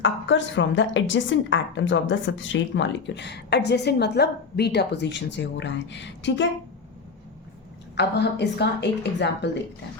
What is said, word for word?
occurs from the adjacent atoms of the substrate molecule. adjacent मतलब beta position से हो रहा है, ठीक है। अब हम इसका एक एग्जाम्पल देखते हैं।